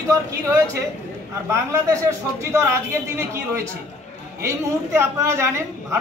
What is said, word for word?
দর কি রয়েছে আর বাংলাদেশের সবজি দর আজকের দিনে কি রয়েছে এই মুহূর্তে আপনারা জানেন।